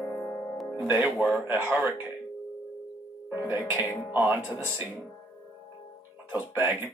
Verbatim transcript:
They were a hurricane. They came onto the scene with those baggy